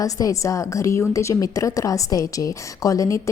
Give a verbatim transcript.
त्रास द्यायचा, घरी येऊन त्याचे मित्र त्रास द्यायचे, कॉलनीत